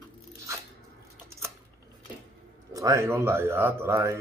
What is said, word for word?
I ain't gonna lie, y'all. I thought I ain't